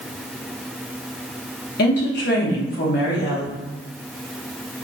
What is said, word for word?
Enter training for Mary Ellen.